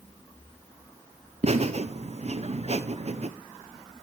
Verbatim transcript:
(no speech)